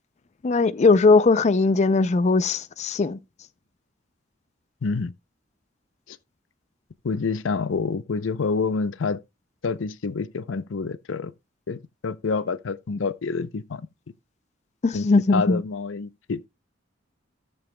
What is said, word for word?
那有时候会很阴间的时候醒醒。嗯，估计想我估计会问问他到底喜不喜欢住在这儿，要不要把他送到别的地方去，跟其他的猫一起。